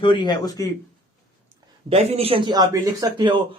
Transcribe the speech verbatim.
Theory है उसकी definition से आप ये लिख सकते हो।